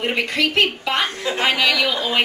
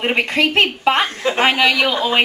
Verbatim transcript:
A little bit creepy, but I know you'll always